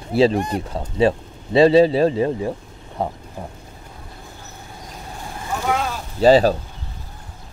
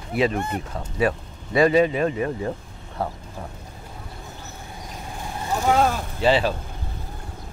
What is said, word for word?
ये रोटी खाओ, ले ले ले ले ले ले खाओ। हाँ जय हो।